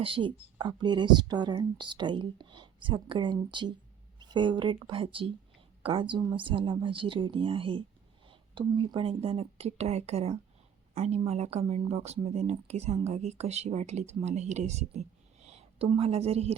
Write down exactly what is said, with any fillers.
अशी आपली restaurant style सगळ्यांची फेवरेट भाजी काजू मसाला भाजी रेडी आहे. तुम्ही पण एकदा नक्की ट्राय करा आणि मला कमेंट बॉक्समध्ये नक्की सांगा की कशी वाटली तुम्हाला ही रेसिपी. तुम्हाला जर ही